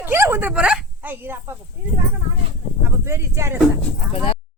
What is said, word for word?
கீழே ஊத்துற போற அப்ப பெரிய சேர்